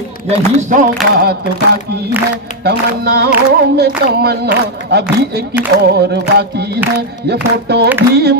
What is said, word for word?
यही सौगात बाकी है, तमन्नाओं में तमन्ना अभी एक और बाकी है। ये फोटो भी